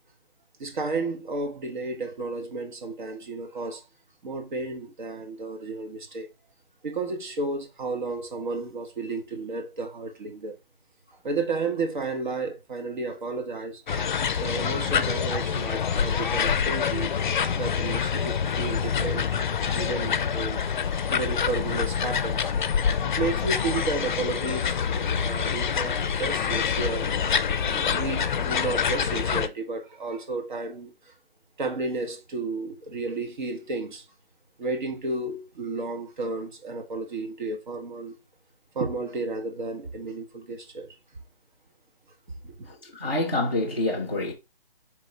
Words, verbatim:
This kind of delayed acknowledgement sometimes, you know, cause more pain than the original mistake because it shows how long someone was willing to let the hurt linger. By the time they finally, finally apologize, the emotional damage might have become so deep that the mistake feel different even, uh, even if forgiveness happens. It makes me think that apologies uh, need not just sincere, need not just sincerity but also time timeliness to really heal things. Waiting too long turns an apology into a formal formality rather than a meaningful gesture. I completely agree.